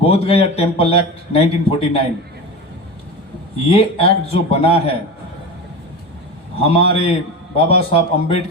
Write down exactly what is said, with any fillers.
बोध गया temple act nineteen forty nine, ये एक्ट जो बना है हमारे बाबा साहब अम्बेडकर